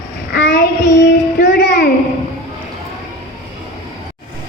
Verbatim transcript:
I T student.